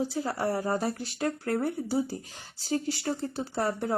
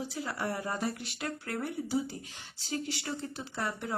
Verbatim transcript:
হচ্ছে রাধাকৃষ্ণের প্রেমের দ্যুতি। শ্রীকৃষ্ণ কীর্তন কাব্যের